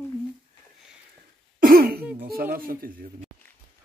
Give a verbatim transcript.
Não só na Santa Isidro.